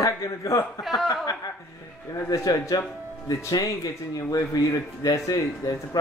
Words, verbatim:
not gonna go. Go. You know, the, jump, the chain gets in your way for you to. That's it. That's the problem.